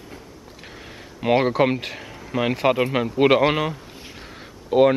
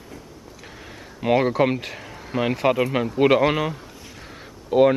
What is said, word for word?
Morgen kommt mein Vater und mein Bruder auch noch. Und